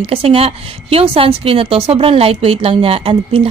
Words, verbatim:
Kasi nga, yung sunscreen na to, sobrang lightweight lang niya and pinaka